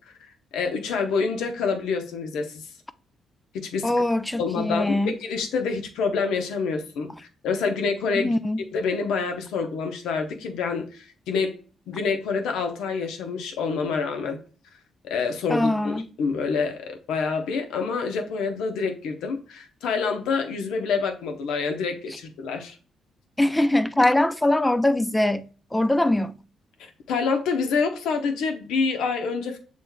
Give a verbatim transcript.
E, üç ay boyunca kalabiliyorsun vizesiz. Hiçbir sıkıntı Oo, çok olmadan ve iyi. girişte de hiç problem yaşamıyorsun. Mesela Güney Kore'ye Hı. gittiğimde beni bayağı bir sorgulamışlardı ki ben Güney Güney Kore'de altı ay yaşamış olmama rağmen e, Aa, sorgulanmıştım böyle bayağı bir. Ama Japonya'da direkt girdim. Tayland'da yüzüme bile bakmadılar yani direkt geçirdiler. Tayland falan orada vize orada da mı yok? Tayland'da vize yok, sadece bir ay önce